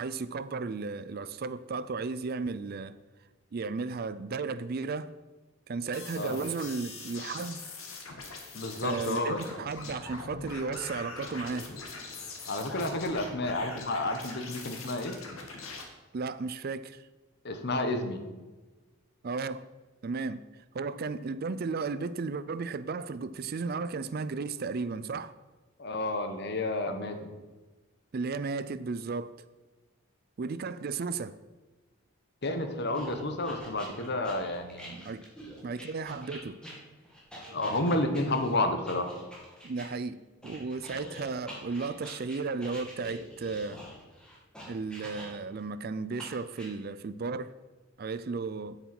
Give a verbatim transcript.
عايز يكبر ال- العصابة بتاعته، عايز يعمل يعملها دايرة كبيرة. كان ساعتها اه جوزه ل- لحد، بالظبط آه، هو لابن ده. حد عشان خاطر يوسع علاقاته معاه. على فكره انا فاكر الاسماء، عارف عارف البنت دي كان اسمها ايه؟ لا مش فاكر. اسمها ازمي. اه تمام. هو كان البنت اللي هو البنت اللي هو بيحبها في الج- في السيزون الأول كان اسمها جريس تقريبا، صح؟ اه اللي هي ماتت. اللي هي ماتت بالظبط. ودي كانت جاسوسة. كانت في الاول جاسوسه بس بعد كده يعني. بعد بعد كده هي حبته. اه هما الاثنين حبوا بعض بصراحه. ده حقيقي. وساعتها اللقطة الشهيرة اللي هو بتاعت آه، ال- آه، لما كان بيشرب في ال- في البار، قالت له